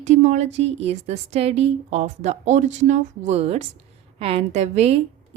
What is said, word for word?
Etymology is the study of the origin of words and the way